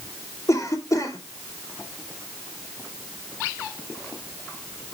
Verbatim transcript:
(no speech)